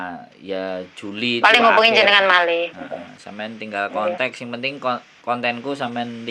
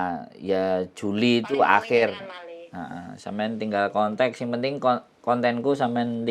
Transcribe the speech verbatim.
ya Juli itu akhir. Paling hubungin jenengan malih. Heeh, sampean tinggal kontak, sing penting kontenku sampean